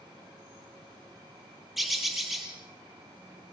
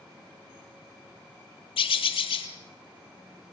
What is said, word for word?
(no speech)